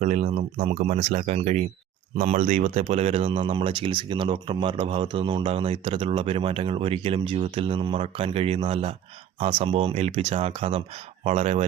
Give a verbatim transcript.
വാക്കുകളിൽ നിന്നും നമുക്ക് മനസ്സിലാക്കാൻ കഴിയും. നമ്മൾ ദൈവത്തെ പോലെ കരുതുന്ന നമ്മളെ ചികിത്സിക്കുന്ന ഡോക്ടർമാരുടെ ഭാഗത്തു നിന്നും ഉണ്ടാകുന്ന ഇത്തരത്തിലുള്ള പെരുമാറ്റങ്ങൾ ഒരിക്കലും ജീവിതത്തിൽ നിന്നും മറക്കാൻ കഴിയുന്നതല്ല. ആ സംഭവം ഏൽപ്പിച്ച ആഘാതം വളരെ